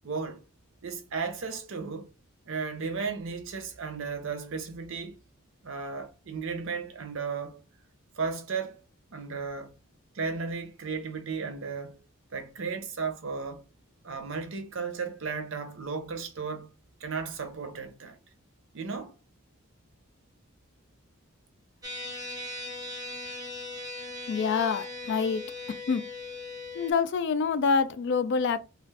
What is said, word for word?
world. This access to uh, divine niches and uh, the specificity uh, ingredient and uh, faster and uh, culinary creativity and uh, the crates of uh, a multicultural plant of local store cannot support it that. You know? Yeah, right. And also, you know that global